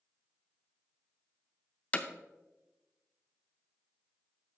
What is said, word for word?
(no speech)